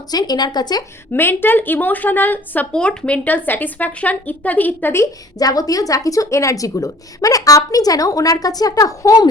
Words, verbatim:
হচ্ছেন এনার কাছে mental emotional support, mental satisfaction ইত্যাদি ইত্যাদি যাবতীয় যা কিছু এনার্জিগুলো, মানে আপনি যেন ওনার কাছে একটা হোম